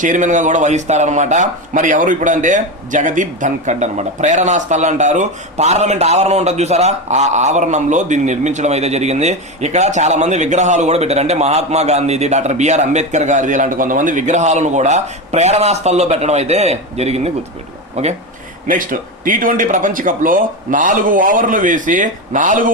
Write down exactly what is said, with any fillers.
Chairman గా కూడా వహిస్తారనమాట. మరి ఎవరు ఇప్పుడు అంటే జగదీప్ ధన్ఖడ్ అనమాట. ప్రేరణా స్థల్ అంటారు. పార్లమెంట్ ఆవరణం ఉంటుంది చూసారా, ఆ ఆవరణంలో దీన్ని నిర్మించడం అయితే జరిగింది. ఇక్కడ చాలా మంది విగ్రహాలు కూడా పెట్టారు. అంటే మహాత్మా గాంధీది, డాక్టర్ బిఆర్ అంబేద్కర్ గారిది ఇలాంటి కొంతమంది విగ్రహాలను కూడా ప్రేరణా స్థల్లో పెట్టడం అయితే జరిగింది, గుర్తుపెట్టుకో. ఓకే, నెక్స్ట్ టీ ట్వంటీ ప్రపంచ కప్ లో నాలుగు ఓవర్లు వేసి నాలుగు